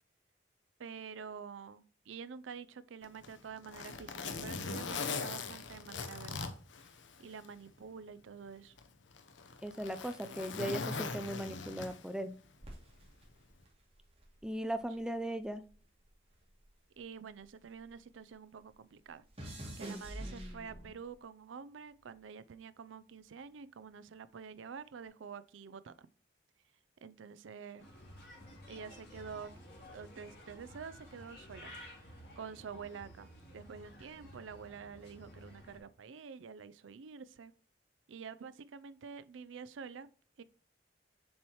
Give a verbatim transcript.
pero y ella nunca ha dicho que la ha maltratado de manera física, pero sí la maltrata bastante de manera verbal y la manipula y todo eso. Esa es la cosa, que ella, ella se siente muy manipulada por él. ¿Y la familia de ella? Y bueno, esa también es una situación un poco complicada. Que la madre se fue a Perú con un hombre cuando ella tenía como quince años y como no se la podía llevar, la dejó aquí botada. Entonces ella se quedó, desde esa edad se quedó sola con su abuela acá. Después de un tiempo la abuela le dijo que era una carga para ella, la hizo irse y ella básicamente vivía sola.